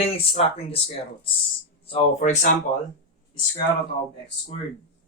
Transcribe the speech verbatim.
Extracting the square roots. So, for example, square root of x squared